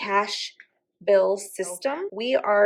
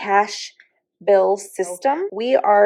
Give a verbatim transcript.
cash bill system. We are